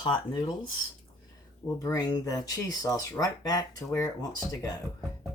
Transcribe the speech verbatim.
hot noodles will bring the cheese sauce right back to where it wants to go.